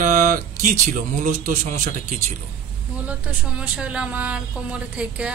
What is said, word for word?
কি ছিল মূলত সমস্যাটা কি ছিল? মূলত সমস্যা হলো আমার কোমরে থেকে